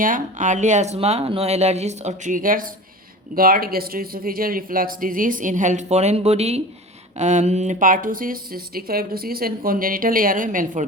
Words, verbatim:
Early asthma, no allergies or triggers. GERD, gastroesophageal reflux disease, inhaled foreign body, um, pertussis, cystic fibrosis and congenital airway malformation.